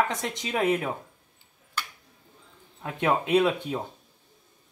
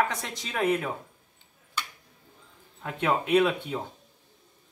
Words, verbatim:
Você tira ele, ó. Aqui, ó. Ele aqui, ó.